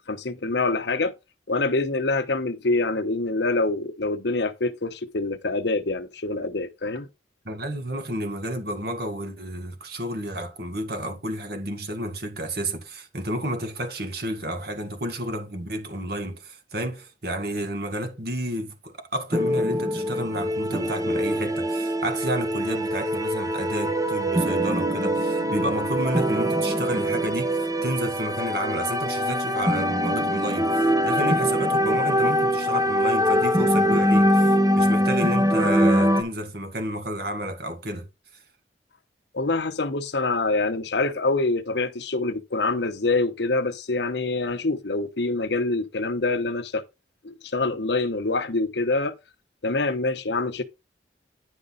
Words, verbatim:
خمسين في المية ولا حاجة، وأنا بإذن الله هكمل فيه يعني بإذن الله، لو لو الدنيا قفلت في وشي في ال- في آداب يعني في شغل آداب، فاهم؟ انا عايز افهمك ان مجال البرمجه والشغل على الكمبيوتر او كل الحاجات دي مش لازم شركه اساسا. انت ممكن ما تحتاجش الشركه او حاجه، انت كل شغلك في البيت اونلاين. فاهم؟ يعني المجالات دي اكتر منها ان انت تشتغل من على الكمبيوتر بتاعك من اي حته، عكس يعني الكليات بتاعتنا مثلا اداب طب صيدله وكده، بيبقى مطلوب منك ان انت تشتغل الحاجه دي، تنزل في مكان العمل، اصل انت مش هتكشف على برمجه اونلاين. لكن الحسابات والبرمجه انت ممكن تشتغل اونلاين، فدي فرصه كبيره ليك، مش محتاج ان انت تنزل في مكان مقر عملك او كده. والله يا حسن بص، انا يعني مش عارف قوي طبيعة الشغل بتكون عاملة ازاي وكده، بس يعني هشوف لو في مجال للكلام ده اللي انا شغ- اشتغل اونلاين ولوحدي وكده. تمام ماشي، اعمل شيفت